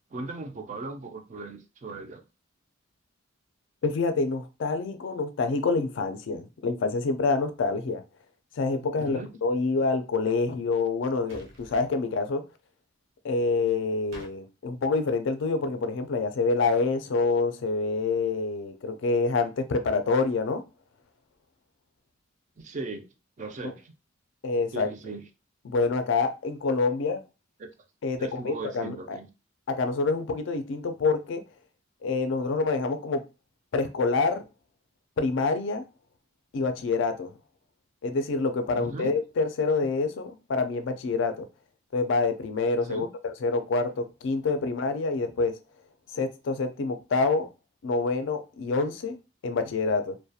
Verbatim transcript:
Cuéntame un poco, habla un poco sobre, sobre ella. Pues fíjate, nostálgico, nostálgico la infancia. La infancia siempre da nostalgia. Esas épocas en las que Ujú. uno iba al colegio, bueno, de- tú sabes que en mi caso eh, es un poco diferente al tuyo porque, por ejemplo, allá se ve la ESO, se ve, creo que es antes preparatoria, ¿no? Sí, lo sé. Sí, sí, Exacto. sí. Bueno, acá en Colombia, Es, eh, te es un poco comento, acá, distinto aquí. acá nosotros es un poquito distinto porque eh, nosotros lo manejamos como preescolar, primaria y bachillerato. Es decir, lo que para usted Ujú. es tercero de eso, para mí es bachillerato. Entonces va de primero, segundo, Sí. tercero, cuarto, quinto de primaria y después sexto, séptimo, octavo, noveno y once en bachillerato.